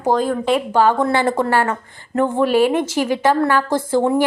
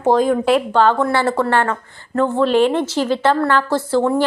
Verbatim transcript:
పోయి ఉంటే బాగుండనుకున్నాను. నువ్వు లేని జీవితం నాకు శూన్యం.